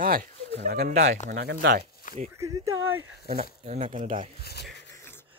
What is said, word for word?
Die. We're not gonna die. We're not gonna die. We're gonna die. We're not. We're not gonna die.